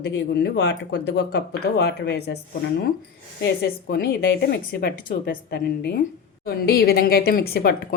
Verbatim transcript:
కొద్దిగా ఇగుండి వాటర్ కొద్దిగా ఒక కప్పుతో వాటర్ వేసేసుకున్నాను. వేసేసుకొని ఇదైతే మిక్సీ పట్టి చూపిస్తానండి. చూడండి ఈ విధంగా అయితే మిక్సీ పట్టుకొని